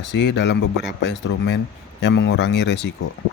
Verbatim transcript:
dalam beberapa instrumen yang mengurangi resiko.